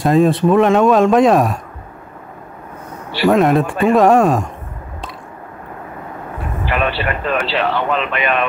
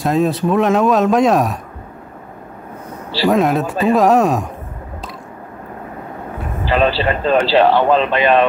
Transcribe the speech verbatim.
Saya sebulan awal bayar. Mana ada tertunggak ah? Kalau saya kata awal bayar